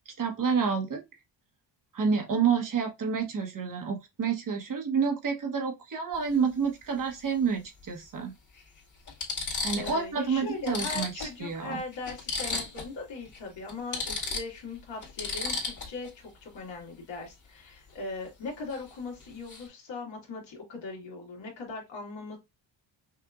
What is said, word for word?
kitaplar aldık. Hani onu şey yaptırmaya çalışıyoruz, yani okutmaya çalışıyoruz. Bir noktaya kadar okuyor ama hani matematik kadar sevmiyor açıkçası. Yani o hep matematik çalışmak istiyor. Her dersi sevmek zorunda değil tabii ama size şunu tavsiye ederim. Türkçe çok çok önemli bir ders. Ee, ne kadar okuması iyi olursa matematiği o kadar iyi olur. Ne kadar anlamı